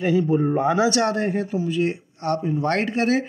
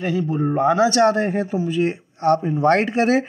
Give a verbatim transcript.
कहीं बुलाना चाह रहे हैं तो मुझे आप इनवाइट करें।